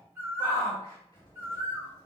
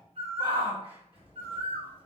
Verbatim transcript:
Fuck!